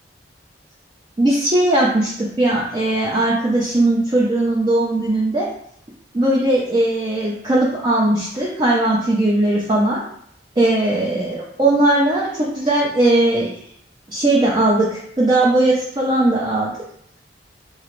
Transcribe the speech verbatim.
Biz şey yapmıştık ya, eee, arkadaşımın çocuğunun doğum gününde, böyle, eee, kalıp almıştık, hayvan figürleri falan. Eee, onlarla çok güzel, eee, şey de aldık, gıda boyası falan da aldık.